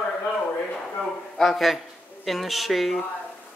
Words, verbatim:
Okay, in the shade.